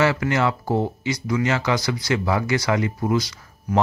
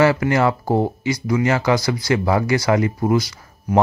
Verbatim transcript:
वह अपने आप को इस दुनिया का सबसे भाग्यशाली पुरुष